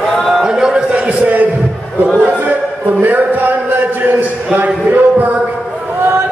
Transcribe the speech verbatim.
I noticed that you said, what was it? For maritime legends like Bill Burke